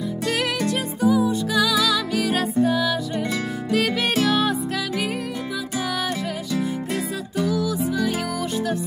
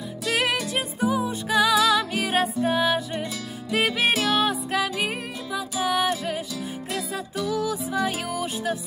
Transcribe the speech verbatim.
ты частушками расскажешь, ты березками покажешь красоту свою, что